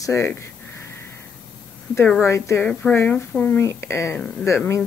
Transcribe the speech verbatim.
sick. They're right there praying for me, and that means